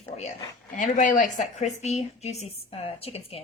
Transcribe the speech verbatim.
for you. And everybody likes that crispy, juicy uh, chicken skin.